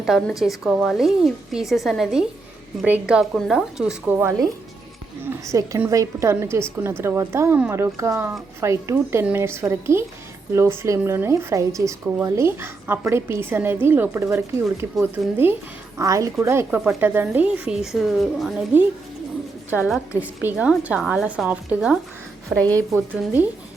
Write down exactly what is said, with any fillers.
Turn చేసుకోవాలి, pieces అనేది break కాకుండా చూసుకోవాలి. సెకండ్ వైపు టర్న్ చేసుకున్న తర్వాత మరొక ఫైవ్ టు టెన్ మినిట్స్ వరకు లో ఫ్లేమ్లోనే ఫ్రై చేసుకోవాలి. అప్పుడే పీస్ అనేది లోపలి వరకు ఉడికిపోతుంది. ఆయిల్ కూడా ఎక్కువ పట్టదండి. పీస్ అనేది చాలా క్రిస్పీగా చాలా సాఫ్ట్గా ఫ్రై అయిపోతుంది.